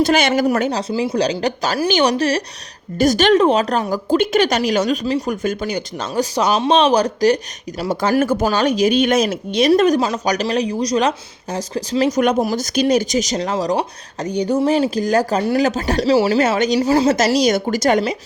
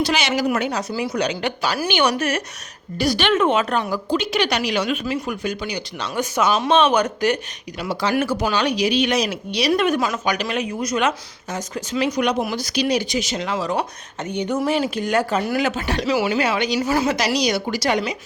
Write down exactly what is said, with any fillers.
ஆக்சுவலாக இறங்கிறதுக்கு முன்னாடி நான் ஸ்விம்மிங் பூல் இறங்கிட்டேன். தண்ணி வந்து டிஸ்டல்டு வாட்டர், அங்கே குடிக்கிற தண்ணியில் வந்து ஸ்விம்மிங் பூல் ஃபில் பண்ணி வச்சுருந்தாங்க. செம்ம வறுத்து. இது நம்ம கண்ணுக்கு போனாலும் எரியல. எனக்கு எந்த விதமான ஃபால்ட்டுமே இல்லை. யூஸ்வலாக ஸ்விம்மிங் பூலாக போகும்போது ஸ்கின் இரிட்டேஷன்லாம் வரும். அது எதுவுமே எனக்கு இல்லை. கண்ணில் பட்டாலுமே ஒன்றுமே ஆகலை. இன்ஃபோ நம்ம தண்ணி இதை குடித்தாலுமே